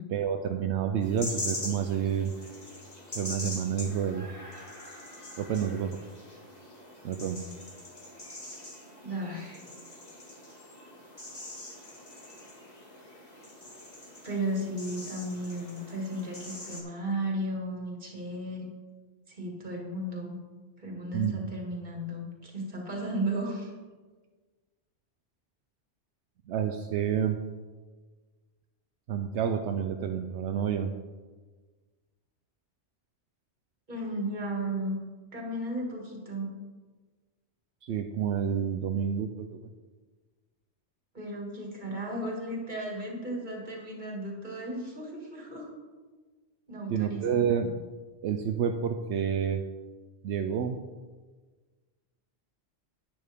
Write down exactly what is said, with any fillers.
Veo terminado oficial, que fue como hace, hace una semana, dijo él. Pero pues no se pasó. No todo. Pero sí, también, pues mira que fue Mario, Michelle, sí, todo el mundo, todo el mundo está Mm. terminando. ¿Qué está pasando? A este Santiago también le terminó la novia. El diablo. También hace poquito. Sí, como el domingo creo que fue. Pero qué carajos, literalmente está terminando todo el mundo. No Sino autorizo. que él sí fue porque llegó